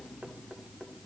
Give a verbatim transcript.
(no speech)